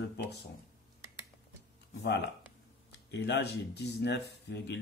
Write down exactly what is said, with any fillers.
deux pour cent. Voilà. Et là, j'ai dix-neuf virgule